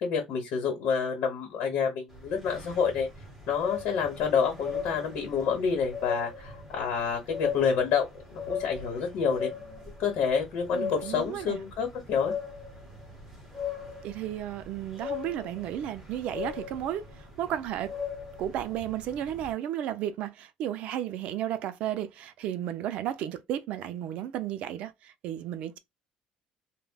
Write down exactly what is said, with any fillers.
cái việc mình sử dụng, ờ, nằm ở nhà mình lướt mạng xã hội này, nó sẽ làm cho đầu óc của chúng ta nó bị mù mẫm đi này và, à, cái việc lười vận động nó cũng sẽ ảnh hưởng rất nhiều đến cơ thể liên quan đến Ừm, cột cũng sống, đúng á nè. xương khớp các kiểu ấy. Vậy thì, ờ, ừm, đó hông biết là bạn nghĩ là như vậy á thì cái mối mối quan hệ của bạn bè mình sẽ như thế nào? Giống như là việc mà ví dụ hay vì hẹn nhau ra cà phê đi, thì mình có thể nói chuyện trực tiếp mà lại ngồi nhắn tin như vậy đó, thì mình nghĩ ch